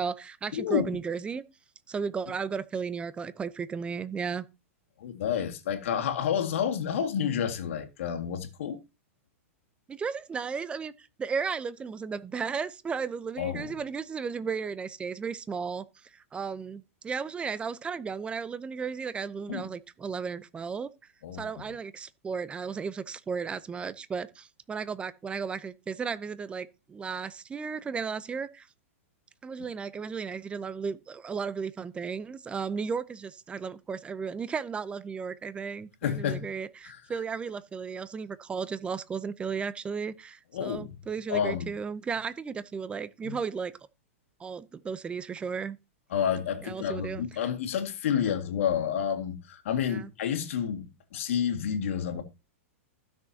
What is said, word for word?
I actually grew up in New Jersey, so we go. I would go to Philly, New York, like quite frequently. Yeah. Oh, nice. Like, uh, how, how's how's how's New Jersey like? Um, was it cool? New Jersey's nice. I mean, the area I lived in wasn't the best, but I was living in New Jersey. Oh, But New Jersey is a very, very nice state. It's very small. Um, yeah, it was really nice. I was kind of young when I lived in New Jersey. Like I moved when I was like eleven or twelve, so I don't, I oh, didn't like explore it. I wasn't able to explore it as much. But when I go back, when I go back to visit, I visited like last year, toward the end of last year. It was really nice. It was really nice. You did a lot of really, a lot of really fun things. Um, New York is just, I love, of course, everyone. You can't not love New York, I think. It's really great. Philly, I really love Philly. I was looking for colleges, law schools in Philly, actually. oh, So Philly's really great um, too. Yeah, I think you definitely would like, you probably like all th those cities for sure. Oh, I, I Yeah, think I also would do. would. Um, you said Philly as well. Um, I Yeah. mean, I used to see videos about